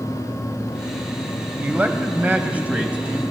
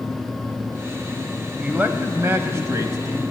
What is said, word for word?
Elected magistrates